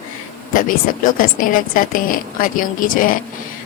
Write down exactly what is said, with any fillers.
तभी सब लोग हंसने लग जाते हैं और योंगी जो है